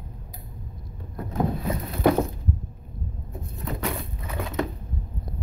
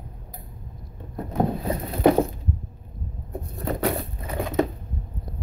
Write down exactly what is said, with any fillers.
(no speech)